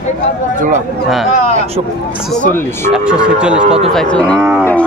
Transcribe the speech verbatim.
জোড়া হ্যাঁ একশো ছেচল্লিশ একশো ছেচল্লিশ কত চাইছে উনি